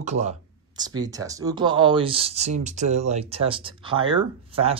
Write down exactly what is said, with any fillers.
Ookla speed test. Ookla always seems to like test higher, faster.